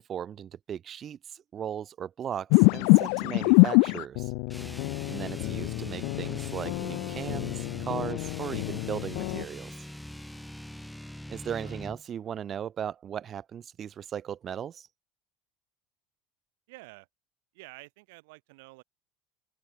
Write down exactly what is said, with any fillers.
formed into big sheets, rolls, or blocks and sent to manufacturers. And then it's used to make things like new cans, cars, or even building materials. Is there anything else you want to know about what happens to these recycled metals? Yeah. Yeah, I think I'd like to know, like